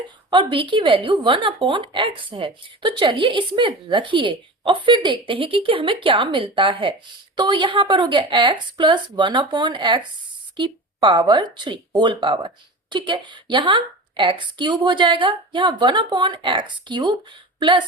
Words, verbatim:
और b की value one upon x है। तो चलिए इसमें रखिए और फिर देखते हैं कि, कि हमें क्या मिलता है। तो यहाँ पर हो गया x plus one upon x की पावर थ्री होल पावर, ठीक है। यहाँ एक्स क्यूब हो जाएगा, यहाँ one upon x cube plus